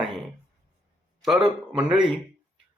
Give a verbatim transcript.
आहे. तर मंडळी,